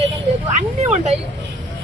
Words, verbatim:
లేదు, అన్నీ ఉంటాయి.